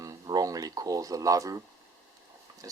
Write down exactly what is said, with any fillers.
wrongly called the Lavu.